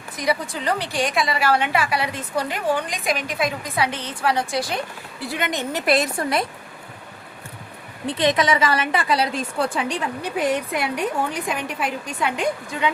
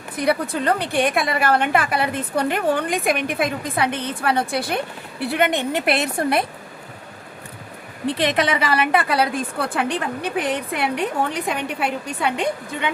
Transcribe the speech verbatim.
చీర కుచ్చుళ్ళు మీకు ఏ కలర్ కావాలంటే ఆ కలర్ తీసుకోండి. ఓన్లీ సెవెంటీ ఫైవ్ రూపీస్ అండి ఈచ్ వన్ వచ్చేసి. ఇది చూడండి ఎన్ని పెయిర్స్ ఉన్నాయి, మీకు ఏ కలర్ కావాలంటే ఆ కలర్ తీసుకోవచ్చండి. ఇవన్నీ పెయిర్స్ అండి, ఓన్లీ సెవెంటీ ఫైవ్ రూపీస్ అండి. చూడండి